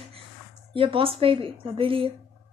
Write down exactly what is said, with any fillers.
يا باص بيبي، طب ليه؟